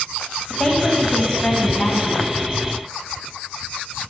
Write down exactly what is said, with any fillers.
Thanks for keeping the present satisfied.